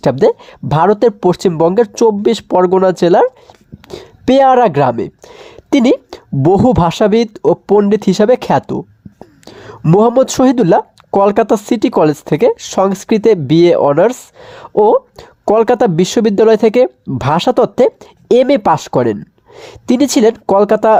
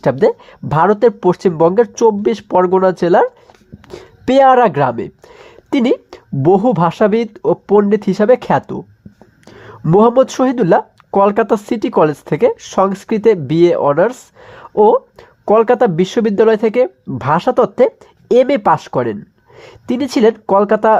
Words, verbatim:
খ্রিস্টাব্দে ভারতের পশ্চিমবঙ্গের চব্বিশ পরগনা জেলার পেয়ারা গ্রামে। তিনি বহু ভাষাবিদ ও পণ্ডিত হিসাবে খ্যাত। মোহাম্মদ শহীদুল্লাহ কলকাতা সিটি কলেজ থেকে সংস্কৃতে বিএ অনার্স ও কলকাতা বিশ্ববিদ্যালয় থেকে ভাষাতত্ত্বে এম এ পাশ করেন। তিনি ছিলেন কলকাতা